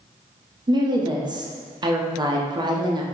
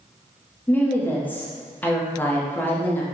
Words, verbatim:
"Merely this," I replied, bridling up